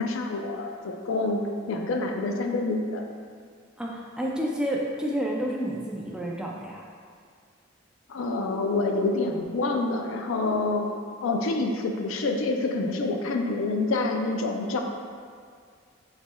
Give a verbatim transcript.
上了总共两个男的三个女的。啊，哎，这些这些人都是你自己一个人找的呀？呃，我有点忘了。然后哦，这一次不是，这一次可能是我看别人在那种找